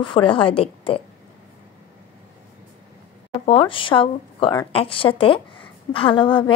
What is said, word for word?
ফুরফুরে হয় দেখতে। তারপর সব একসাথে ভালোভাবে